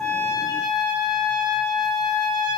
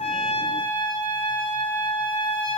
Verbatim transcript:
(no speech)